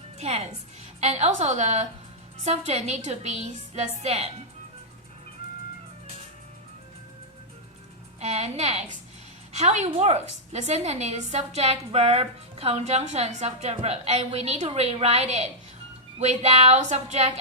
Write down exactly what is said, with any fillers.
tense, and also the subject need to be the same. And next, how it works. The sentence is subject, verb, conjunction, subject, verb, and we need to rewrite it without subject